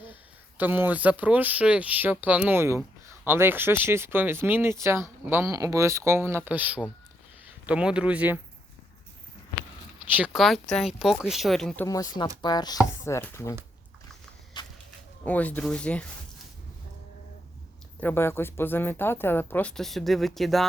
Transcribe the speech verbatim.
Тому запрошую, якщо планую. Але якщо щось зміниться, вам обов'язково напишу. Тому, друзі, чекайте і поки що орієнтуємось на перше серпня. Ось, друзі. Треба якось позамітати, але просто сюди викидаю.